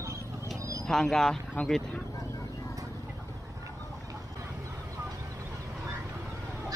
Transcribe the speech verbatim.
hàng gà, hàng vịt.